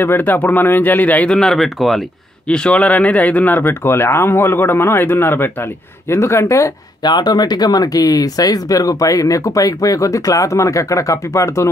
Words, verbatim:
పెడితే అప్పుడు మనం ఏం చేయాలి, ఇది ఐదున్నర పెట్టుకోవాలి. ఈ షోల్డర్ అనేది ఐదున్నర పెట్టుకోవాలి. ఆర్మ్ హోల్ కూడా మనం ఐదున్నర పెట్టాలి. ఎందుకంటే ఆటోమేటిక్గా మనకి సైజ్ పెరుగు పై నెక్ పైకి పోయే కొద్దీ క్లాత్ మనకి అక్కడ కప్పిపాడుతూ